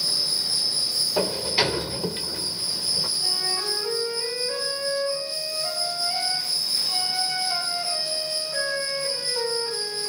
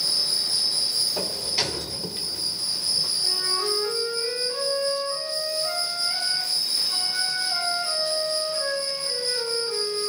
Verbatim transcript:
(no speech)